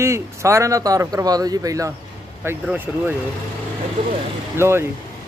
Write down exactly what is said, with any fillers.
ਸਾਰਿਆਂ ਦਾ ਤਾਰਫ ਕਰਵਾ ਦਿਓ ਜੀ। ਪਹਿਲਾਂ ਇੱਧਰੋਂ ਸ਼ੁਰੂ ਹੋ ਜਾਓ। लो जी